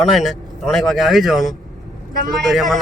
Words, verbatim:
ને ત્રણેક વાગે આવી જવાનું દરિયામાં